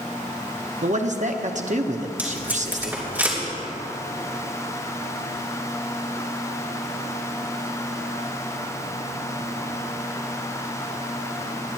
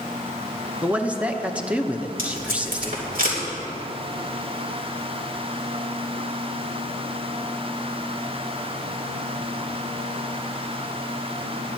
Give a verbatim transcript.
But what has that got to do with it? She persisted.